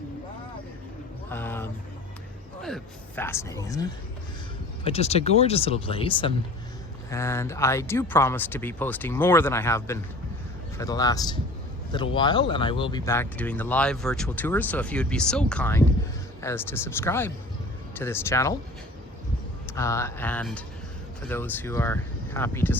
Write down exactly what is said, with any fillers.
Um, fascinating, isn't it? But just a gorgeous little place, and and I do promise to be posting more than I have been for the last little while, and I will be back to doing the live virtual tours. So if you would be so kind as to subscribe to this channel, uh, and for those who are happy to